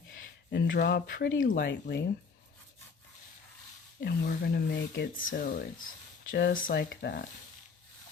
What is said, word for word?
and draw pretty lightly. And we're going to make it so it's just like that.